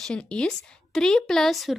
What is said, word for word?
is three plus